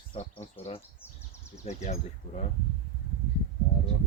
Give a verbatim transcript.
iki saatten sonra biz de geldik bura.